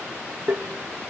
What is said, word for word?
(no speech)